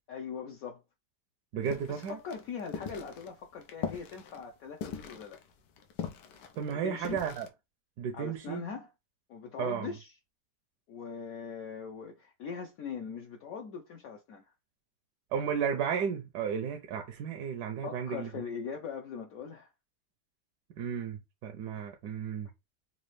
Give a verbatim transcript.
ايوه بالظبط. بجد بس تافهه. فكر فيها، الحاجه اللي هتقولها فكر فيها، هي تنفع التلاتة دول ولا لا؟ طب ما هي بتمشي حاجه على بتمشي. اسنانها اه وبتعضش و... و... ليها اسنان مش بتعض وبتمشي على اسنانها. ام الاربعين، اه اللي هي اسمها ايه اللي عندها اربعين فكر رجل في دي؟ الاجابه قبل ما تقولها. امم ما امم